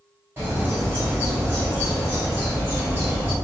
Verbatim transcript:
(no speech)